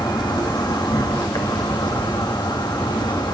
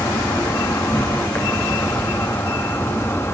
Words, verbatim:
(no speech)